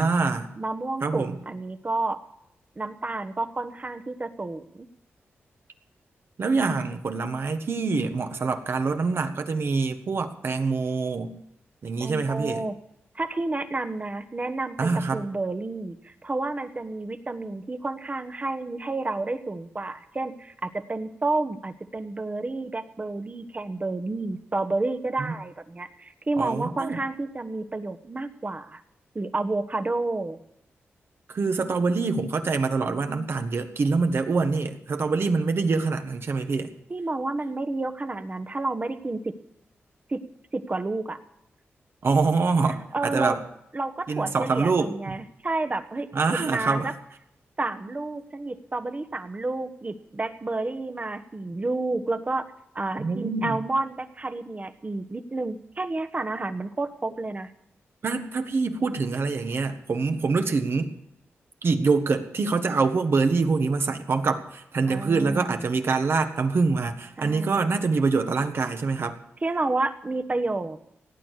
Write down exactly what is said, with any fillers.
อ่ามะม่วงสุกครับผมอันนี้ก็น้ำตาลก็ค่อนข้างที่จะสูงแล้วอย่างผลไม้ที่เหมาะสำหรับการลดน้ำหนักก็จะมีพวกแตงโมอย่างนี้ใช่แตงโมไหมครับพี่ถ้าพี่แนะนำนะแนะนำอ่าครับเป็นตระกูลเบอร์รี่เพราะว่ามันจะมีวิตามินที่ค่อนข้างให้ให้เราได้สูงกว่าเช่นอาจจะเป็นส้มอาจจะเป็นเบอร์รี่แบล็คเบอร์รี่แคนเบอร์รี่สตรอเบอรี่ก็ได้แบบเนี้ยที่อ๋อ มองว่าค่อนข้างที่จะมีประโยชน์มากกว่าหรืออะโวคาโด คือสตรอเบอรี่ผมเข้าใจมาตลอดว่าน้ำตาลเยอะกินแล้วมันจะอ้วนนี่สตรอเบอรี่มันไม่ได้เยอะขนาดนั้นใช่ไหมพี่พี่มองว่ามันไม่ได้เยอะขนาดนั้นถ้าเราไม่ได้กินสิบสิบสิบกว่าลูกอ่ะอ๋อเออเราอาจจะแบบเราก็กินสอถั่วเฉลี่งสามลูกยกันไงใช่แบบเฮ้ยอ่าหยิบมาครับสักสามลูกฉันหยิบสตรอเบอรี่สามลูกหยิบแบล็คเบอร์รี่มาสี่ลูกแล้วก็อ่าอืกินแอลมมอนด์แบล็คคาเดเมียอีกนิดนึงแค่เนี้ยสารอาหารมันโคตรครบเลยนะถ้าถ้าพี่พูดถึงอะไรอย่างเงี้ยผมผมนึกถึงกรีกโยเกิร์ตที่เขาจะเอาพวกเบอร์รี่พวกนี้มาใส่พร้อมกับธัญอ่พืชแล้วก็อาจาจะมีการราดน้ำผึ้งมาใช่ อันนี้ก็น่าจะมีประโยชน์ต่อร่างกายใช่ไหมครับพี่มองว่ามีประโยชน์